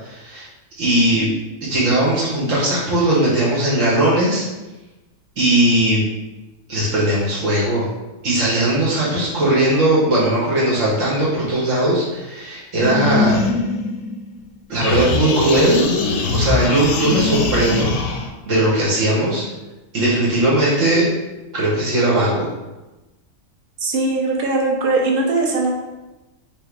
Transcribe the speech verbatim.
Y llegábamos a juntar sapos, los metíamos en galones y les prendíamos fuego. Y salían los sapos corriendo, bueno, no corriendo, saltando por todos lados. Era, la verdad, muy cruel. O sea, yo, yo me sorprendo de lo que hacíamos. Y definitivamente creo que sí era vago. Sí, creo que era muy cruel. ¿Y no te decían